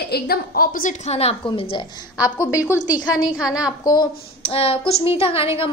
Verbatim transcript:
एकदम ऑपोजिट खाना आपको मिल जाए। आपको बिल्कुल तीखा नहीं खाना, आपको आ, कुछ मीठा खाने का